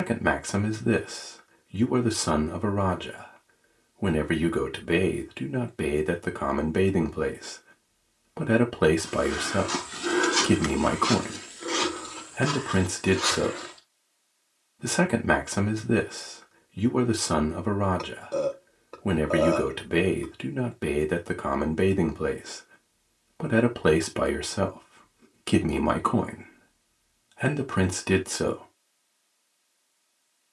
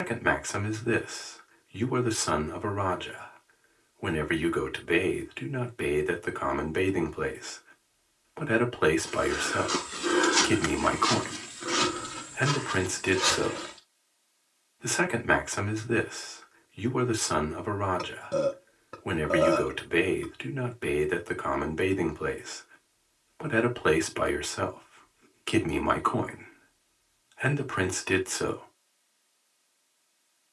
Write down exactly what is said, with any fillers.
second maxim is this: you are the son of a Raja. Whenever you go to bathe, do not bathe at the common bathing place, but at a place by yourself. Give me my coin. And the prince did so. The second maxim is this: you are the son of a Raja. Whenever you go to bathe, do not bathe at the common bathing place, but at a place by yourself. Give me my coin. And the prince did so.